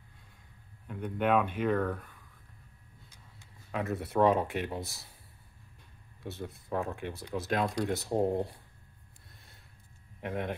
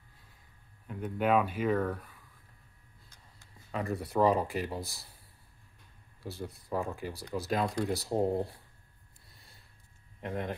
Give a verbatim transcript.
And then down here, under the throttle cables, those are the throttle cables. It goes down through this hole, and then it